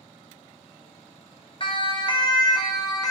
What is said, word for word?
(no speech)